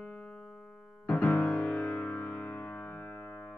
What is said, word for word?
(no speech)